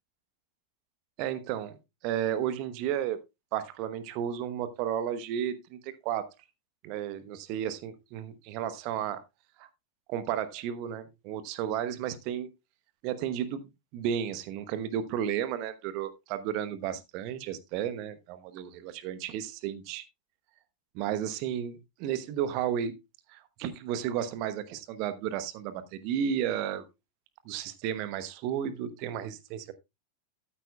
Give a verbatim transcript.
É, então, é, hoje em dia, particularmente, eu uso um Motorola G trinta e quatro, né? Não sei, assim, em, em relação a comparativo, né, com outros celulares, mas tem me atendido bem, assim, nunca me deu problema, né? Durou, tá durando bastante até, né? É um modelo relativamente recente. Mas, assim, nesse do Huawei, o que que você gosta mais da questão da duração da bateria? O sistema é mais fluido? Tem uma resistência?